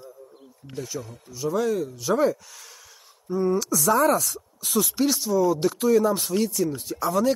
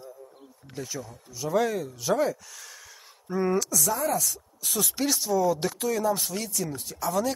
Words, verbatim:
Для чого? Живи, живи. Зараз суспільство диктує нам свої цінності, а вони